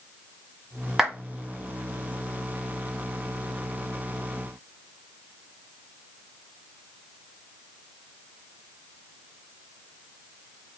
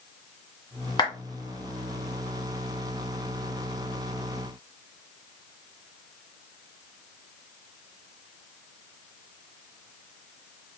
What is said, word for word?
(no speech)